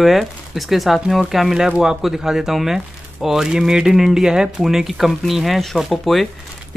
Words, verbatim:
है इसके साथ में और क्या मिला है वो आपको दिखा देता हूँ मैं। और ये मेड इन इंडिया है, पुणे की कंपनी है शॉपोपोए।